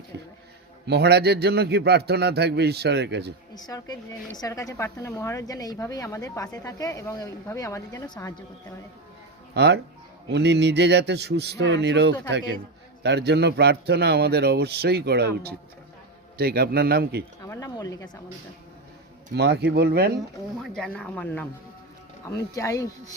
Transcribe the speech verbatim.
চলবে। মহারাজের জন্য কি প্রার্থনা থাকবে ঈশ্বরের কাছে? ঈশ্বরকে ঈশ্বরের কাছে প্রার্থনা মহারাজ যেন এইভাবেই আমাদের পাশে থাকে এবং এইভাবেই আমাদের যেন সাহায্য করতে পারে। আর উনি নিজে যাতে সুস্থ নিরোগ থাকেন তার জন্য প্রার্থনা আমাদের অবশ্যই করা উচিত। ঠিক, আপনার নাম কি? আমার নাম মল্লিকা সামন্ত। মা কি বলবেন? মা জানা আমার নাম। আমি চাই